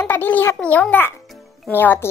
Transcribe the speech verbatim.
Tadi lihat Mio nggak? Mio